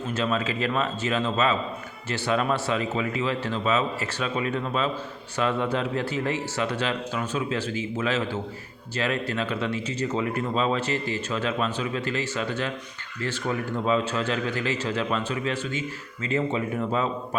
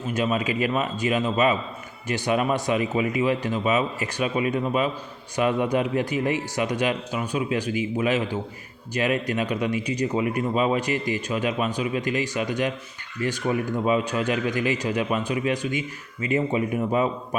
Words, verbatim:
ઊંઝા માર્કેટયાર્ડમાં જીરાનો ભાવ જે સારામાં સારી ક્વોલિટી હોય તેનો ભાવ એક્સ્ટ્રા ક્વોલિટીનો ભાવ સાત હજાર રૂપિયાથી લઈ સાત હજાર ત્રણસો રૂપિયા સુધી બોલાયો હતો, જ્યારે તેના કરતાં નીચી જે ક્વોલિટીનો ભાવ હોય છે તે છ હજાર પાંચસો રૂપિયાથી લઈ સાત હજાર, બેસ્ટ ક્વોલિટીનો ભાવ છ હજાર રૂપિયાથી લઈ છ હજાર પાંચસો રૂપિયા સુધી, મીડિયમ ક્વોલિટીનો ભાવ